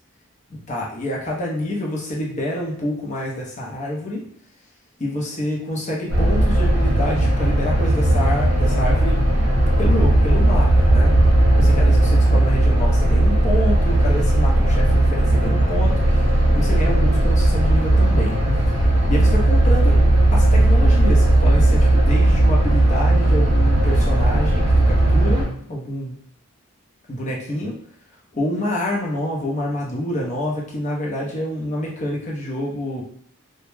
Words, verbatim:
Tá, e a cada nível você libera um pouco mais dessa árvore e você consegue pontos de habilidade para liberar coisas dessa, dessa árvore pelo, pelo mapa, né? Você, cada vez que você descobre uma região nova, você ganha um ponto, cada vez que você mata um chefe diferente, você ganha um ponto, e você ganha alguns pela sessão de nível também. E aí você vai comprando as tecnologias, que podem ser tipo, desde uma habilidade de algum personagem que tu captura, algum bonequinho, ou uma arma nova, ou uma armadura nova, que na verdade é uma mecânica de jogo